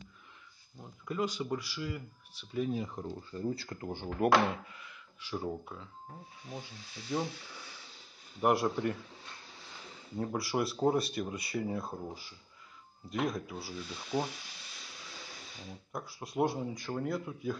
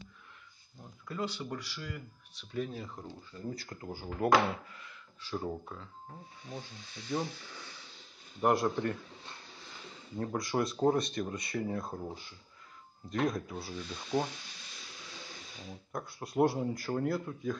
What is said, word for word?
Вот. Колеса большие, сцепление хорошее, ручка тоже удобная, широкая. Вот, можно, идем. Даже при небольшой скорости вращение хорошее. Двигать тоже легко. Вот. Так что сложного ничего нету.